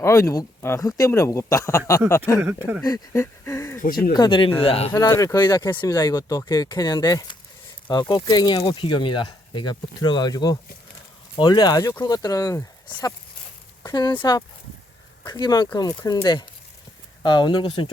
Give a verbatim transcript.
아, 무, 아, 흙 때문에 무겁다. 흙 털어, 흙 털어. 축하드립니다. 아, 하나를 거의 다 캤습니다. 이것도 캐는데 어, 꽃갱이하고 비교입니다. 여기가 푹 들어가가지고 원래 아주 큰 것들은 삽, 큰 삽 크기만큼 큰데 아, 오늘 것은 좀